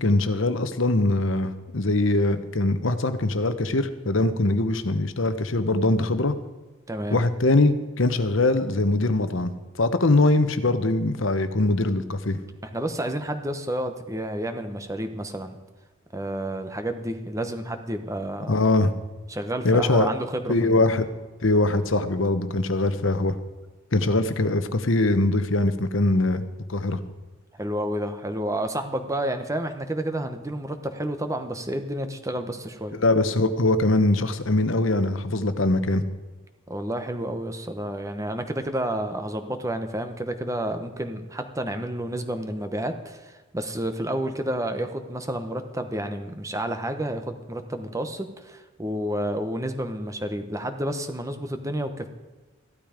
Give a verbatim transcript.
كان شغال اصلا آه، زي آه، كان واحد صاحبي كان شغال كاشير، فده ممكن نجيبه يش- يشتغل كاشير برضه عنده خبره. تمام. واحد تاني كان شغال زي مدير مطعم، فاعتقد ان هو يمشي برضه، ينفع يكون مدير للكافيه. احنا بس عايزين حد بس يقعد ي- يعمل مشاريب مثلا. أه الحاجات دي لازم حد يبقى اه شغال يا في قهوة، عنده باشا، خبرة في في الموضوع. واحد في واحد صاحبي برضه كان شغال في قهوه، كان شغال في كا- في كافيه نضيف يعني في مكان آه، في القاهره. حلو أوي ده، حلو صاحبك بقى يعني فاهم، احنا كده كده هنديله مرتب حلو طبعا، بس ايه الدنيا تشتغل بس شوية. لا بس هو هو كمان شخص امين قوي، يعني حافظ لك على المكان. والله حلو أوي يا اسطى ده، يعني أنا كده كده هظبطه يعني فاهم، كده كده ممكن حتى نعمل له نسبة من المبيعات. بس في الأول كده ياخد مثلا مرتب، يعني مش أعلى حاجة، ياخد مرتب متوسط و... ونسبة من المشاريب لحد بس ما نظبط الدنيا